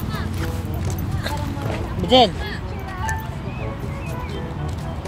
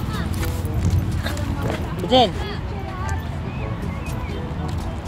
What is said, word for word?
Bejen.